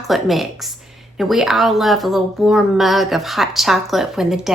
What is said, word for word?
chocolate mix. And we all love a little warm mug of hot chocolate when the day